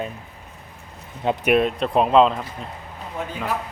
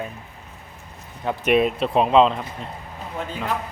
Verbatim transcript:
ครับเจอเจ้าของเว้านะครับสวัสดีครับ